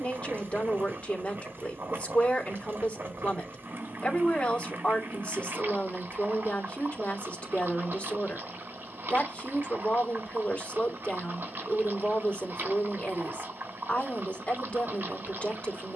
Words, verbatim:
Nature had done her work geometrically, with square and compass and plummet. Everywhere else her art consists alone in throwing down huge masses together in disorder. That huge revolving pillar sloped down, it would involve us in its whirling eddies. Ireland has evidently been projected from